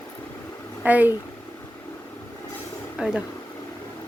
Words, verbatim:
এই ওই দেখো